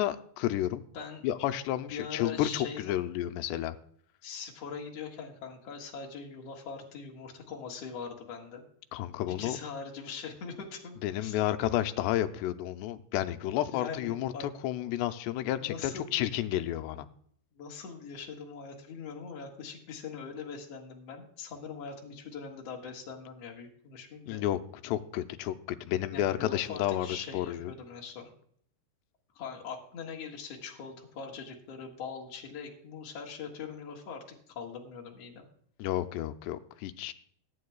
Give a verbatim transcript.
kırıyorum. Ben Bir haşlanmış bir ya. ara Çılbır çok güzel şeyde oluyor mesela. spora gidiyorken kanka sadece yulaf artı yumurta koması vardı bende. Kanka onu İkisi harici bir şey bilmiyordum. benim bir arkadaş daha yapıyordu onu. Yani yulaf artı Yani yumurta bak, kombinasyonu gerçekten çok nasıl çirkin geliyor bana. nasıl yaşadım o hayatı bilmiyorum ama yaklaşık bir sene öyle beslendim ben. Sanırım hayatımın hiçbir döneminde daha beslenmem ya, büyük konuşmayayım da. Yok, çok kötü, çok kötü. Benim bir Yani yulaf arkadaşım daha artı vardı, şey sporcu. yapıyordum en son. Kanka aklına ne gelirse çikolata parçacıkları, bal, çilek, muz her şey atıyorum yulafa, artık kaldırmıyordum midem. Yok yok yok, hiç.